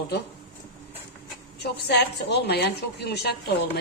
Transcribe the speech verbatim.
oldu. Çok sert olmayan, çok yumuşak da olmayan